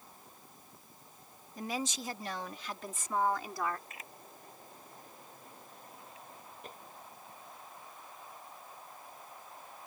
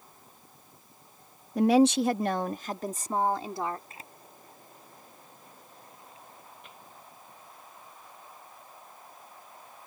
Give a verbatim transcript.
The men she had known had been small and dark.